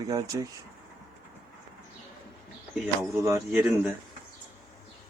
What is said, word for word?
Gelecek. Yavrular yerinde.